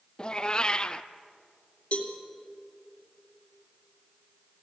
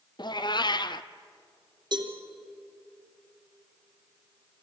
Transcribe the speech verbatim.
(no speech)